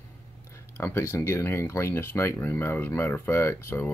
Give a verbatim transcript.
I'm fixing to get in here and clean the snake room out, as a matter of fact, so